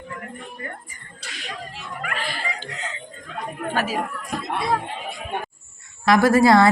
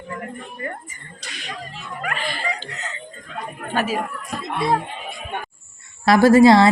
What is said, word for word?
മതിയോ? അപ്പോൾ ഇത് ഞാൻ